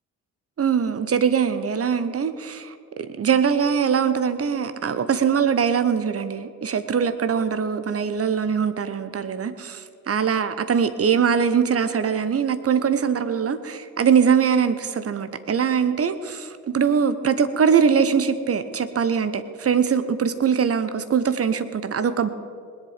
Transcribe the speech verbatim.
హ్మ్. జరిగాయండి. ఎలా అంటే జనరల్‌గా ఎలా ఉంటదంటే ఆహ్, ఒక సినిమాలో డైలాగ్ ఉంది చూడండి. శత్రువులెక్కడో ఉండరు మన ఇళ్లల్లోనే ఉంటారు అంటారు గదా! అలా అతను ఏం ఆలోచించి రాసాడో గానీ నాకు కొన్ని కొన్ని సందర్భాలలో అది నిజమే అని అనిపిస్తదనమాట. ఎలా అంటే ఇప్పుడు ప్రతి ఒక్కడిది రిలేషన్‌షిప్పే చెప్పాలి అంటే. ఫ్రెండ్స్ ఇప్పుడు స్కూలుకెళ్ళామనుకో స్కూలుతో ఫ్రెండ్‌షిప్ ఉంటది. అదొక